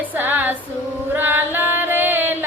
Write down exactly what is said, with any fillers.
सासूराला